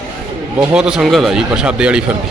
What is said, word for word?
ਬਹੁਤ ਸੰਗਤ ਆ ਜੀ ਪ੍ਰਸ਼ਾਦੇ ਵਾਲੀ ਫਿਰਦੀ।